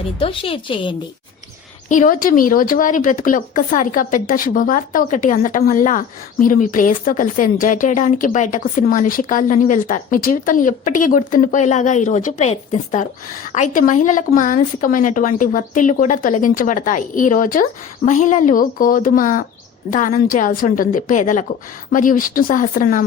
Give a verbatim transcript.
వారితో షేర్ చేయండి. ఈరోజు మీ రోజువారీ బ్రతుకులో ఒక్కసారిగా పెద్ద శుభవార్త ఒకటి అందటం వల్ల మీరు మీ ప్రేయస్తో కలిసి ఎంజాయ్ చేయడానికి బయటకు సినిమాలు షికార్లని వెళ్తారు. మీ జీవితంలో ఎప్పటికీ గుర్తుండిపోయేలాగా ఈరోజు ప్రయత్నిస్తారు. అయితే మహిళలకు మానసికమైనటువంటి ఒత్తిళ్లు కూడా తొలగించబడతాయి. ఈరోజు మహిళలు గోధుమ దానం చేయాల్సి ఉంటుంది పేదలకు. మరియు విష్ణు సహస్రనామ